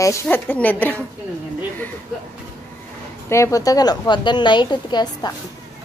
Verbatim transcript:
యశ్వత్ నిద్ర రేపు ఉతకను పొద్దున్న నైట్ ఉతికేస్తా